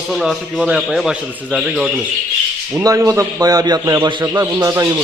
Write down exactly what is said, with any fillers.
sonra artık yuvada yatmaya başladı. Sizler de gördünüz. Bunlar yuvada bayağı bir yatmaya başladılar. Bunlardan yumurta